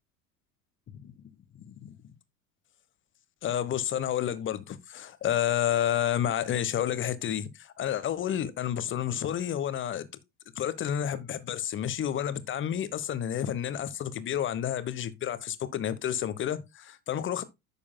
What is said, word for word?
آه بص انا هقول لك برضو. آه مع ماشي هقول لك الحته دي. انا الاول انا بص انا من سوري. هو انا اتولدت ان انا بحب بحب ارسم ماشي. وانا بنت عمي اصلا ان هي فنانه اصلا كبيره وعندها بيدج كبير على الفيسبوك ان هي بترسم وكده. فانا ممكن واخد